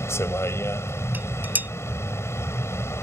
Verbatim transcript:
Se va ya.